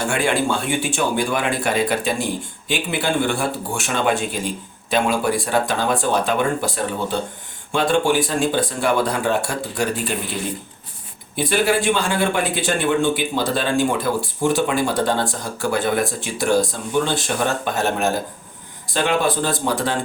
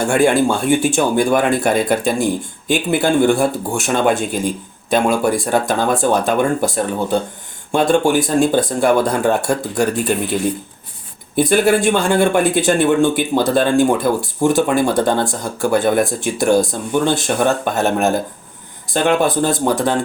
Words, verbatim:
आघाडी आणि महायुतीच्या उमेदवार आणि कार्यकर्त्यांनी एकमेकांविरोधात घोषणाबाजी केली, त्यामुळे परिसरात तणावाचं वातावरण पसरलं होतं. मात्र पोलिसांनी प्रसंगावधान राखत गर्दी कमी केली. इचलकरंजी महानगरपालिकेच्या निवडणुकीत मतदारांनी मोठ्या उत्स्फूर्तपणे मतदानाचा हक्क बजावल्याचं चित्र संपूर्ण शहरात पाहायला मिळालं. सकाळपासूनच मतदान